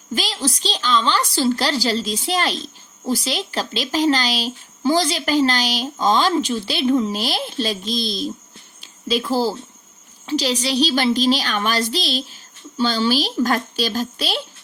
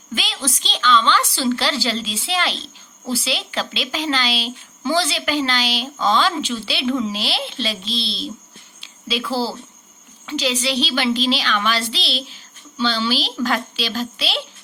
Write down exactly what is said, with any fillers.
वे उसकी आवाज सुनकर जल्दी से आई, उसे कपड़े पहनाए, मोजे पहनाए और जूते ढूंढने लगी। देखो, जैसे ही बंटी ने आवाज दी, मम्मी भागते भागते